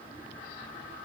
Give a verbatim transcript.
(no speech)